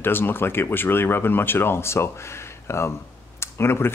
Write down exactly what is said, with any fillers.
It doesn't look like it was really rubbing much at all. So um, I'm gonna put a